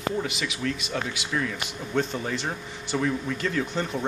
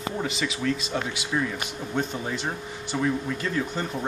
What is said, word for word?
four to six weeks of experience with the laser. So we, we give you a clinical